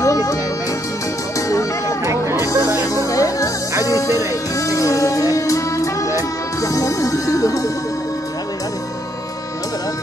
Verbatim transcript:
Ai đi xe này? Đây.